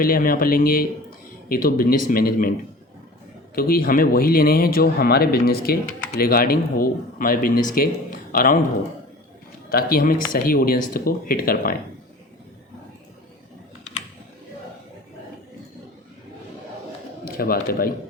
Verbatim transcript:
पहले हम यहाँ पर लेंगे एक तो बिजनेस मैनेजमेंट, क्योंकि हमें वही लेने हैं जो हमारे बिजनेस के रिगार्डिंग हो, हमारे बिजनेस के अराउंड हो, ताकि हम एक सही ऑडियंस को हिट कर पाएँ। क्या बात है भाई।